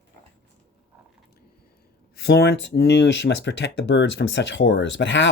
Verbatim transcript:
Florence knew she must protect the birds from such horrors, but how?